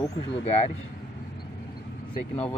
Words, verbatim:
poucos lugares. Sei que Nova